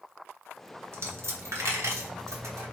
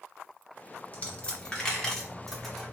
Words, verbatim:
(no speech)